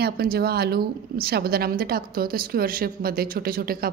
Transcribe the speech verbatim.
आपण जेव्हा आलू साबुदाण्यामध्ये टाकतो तर स्क्वेअर शेपमध्ये छोटे छोटे काप